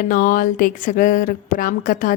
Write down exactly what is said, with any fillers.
and all ते सगळं रामकथा